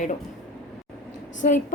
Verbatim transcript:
ஆகிடும். ஸோ இப்போ